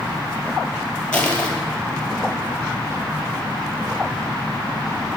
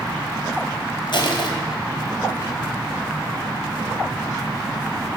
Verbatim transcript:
(no speech)